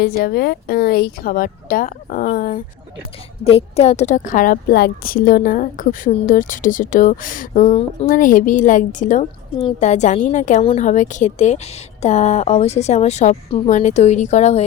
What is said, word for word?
হয়ে যাবে এই খাবারটা। দেখতে অতটা খারাপ লাগছিল না, খুব সুন্দর ছোট ছোট মানে হেভি লাগছিল। তা জানি না কেমন হবে খেতে। তা অবশেষে আমার সব মানে তৈরি করা হয়ে